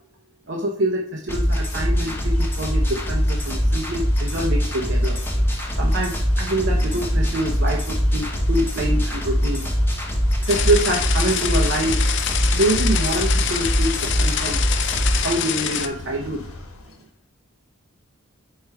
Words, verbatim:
I also feel that festivals are a time when people forget differences and simply enjoy being together. Sometimes I feel that without festivals, life would be too plain and routine. Festivals have come into our lives, losing modern people feel different from how we lived in our childhood.